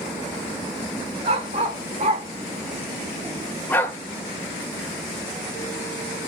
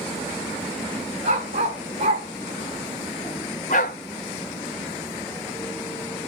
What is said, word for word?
(no speech)